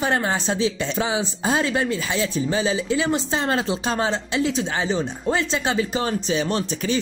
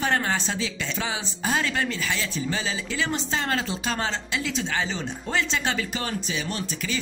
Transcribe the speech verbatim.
سافر مع صديقه فرانس هاربا من حياة الملل إلى مستعمرة القمر التي تدعى لونا، والتقى بالكونت مونت كريستو